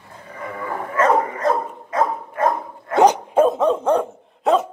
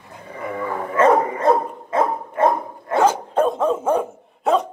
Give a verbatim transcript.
(no speech)